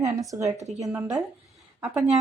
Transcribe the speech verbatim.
ഞാൻ സുഖമായിട്ടിരിക്കുന്നുണ്ട്. അപ്പം ഞാൻ